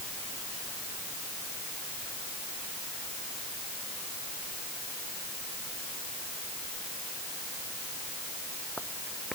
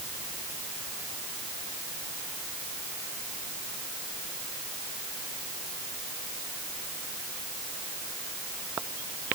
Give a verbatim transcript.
(no speech)